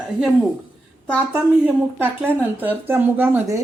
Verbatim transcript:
हे मूग. तर आता मी हे मूग टाकल्यानंतर त्या मुगामध्ये